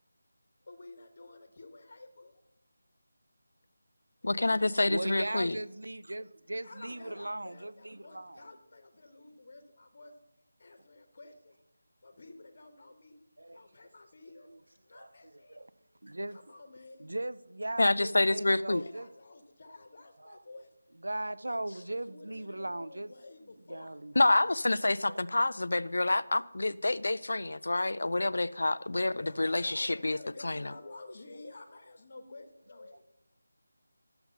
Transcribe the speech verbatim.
But we not doing a Q and A, boo. Well, can I just say this well, real quick? Just leave, just, just leave it alone. Just leave it alone. You think I'm gonna lose the rest of my voice answering questions for people that don't know me, don't pay my bills, none of that shit. Just, come on, man. Just, y'all. Can I just say this real quick? God chose, just leave it alone. Just no, I was finna say something positive, baby girl. I, I'm, they, they friends, right, or whatever they call, whatever the relationship is between them.